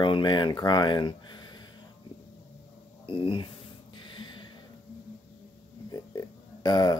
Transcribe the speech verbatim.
grown man crying. Uh,